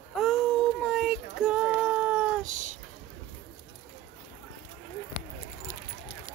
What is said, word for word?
Oh my gosh.